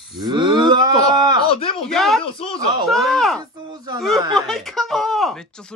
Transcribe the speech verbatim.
うわー、あ、でもでもでもそうじゃん。美味しそうじゃない。うまいかも。めっちゃそれ